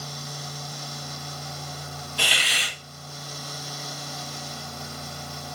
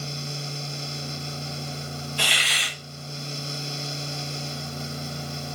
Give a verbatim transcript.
(no speech)